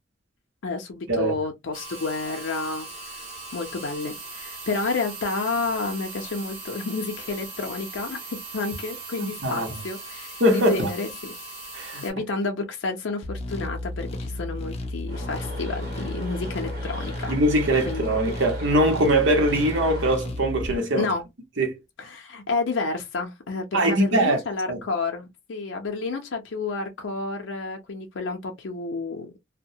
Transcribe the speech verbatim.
Ehm, Okay. subito post guerra, molto belle. Però in realtà a me piace molto la musica elettronica anche, quindi Ah. spazio di genere, sì. E abitando a Bruxelles sono fortunata perché ci sono molti festival di musica Di elettronica, musica quindi elettronica, non come a Berlino, però suppongo ce ne siano no, tanti. è diversa, eh, Ah, perché è a Berlino c'è diversa. l'hardcore. Sì, a Berlino c'è più hardcore, eh, quindi quella un po' più